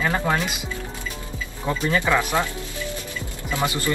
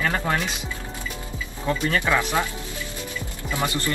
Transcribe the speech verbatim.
enak, manis, kopinya kerasa sama susunya.